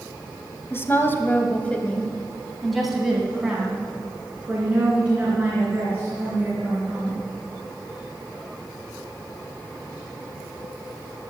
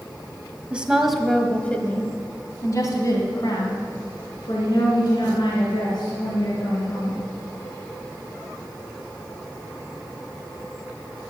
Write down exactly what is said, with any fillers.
The smallest robe will fit me, and just a bit of a crown, for you know we do not mind our dress when we are going home.